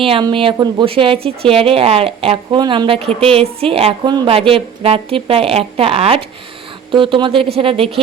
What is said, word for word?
আমি এখন বসে আছি চেয়ারে, আর এখন আমরা খেতে এসেছি। এখন বাজে রাত্রি প্রায় একটা আট। তো তোমাদেরকে সেটা দেখে